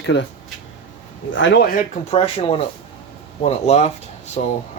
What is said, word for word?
Could have. I know it had compression when it when it left, so